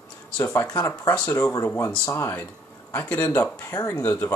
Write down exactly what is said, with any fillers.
So if I kind of press it over to one side, I could end up pairing the device